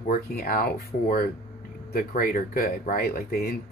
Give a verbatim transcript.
working out for the greater good, right? Like they